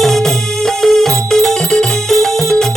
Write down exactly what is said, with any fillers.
(no speech)